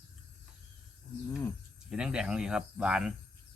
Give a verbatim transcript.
เป็นแดงๆเลยครับหวาน